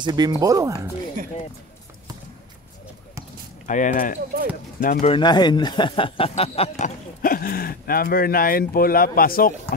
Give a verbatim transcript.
Si Bimbo. Ayan na. Number nine. Number nine pula, pasok.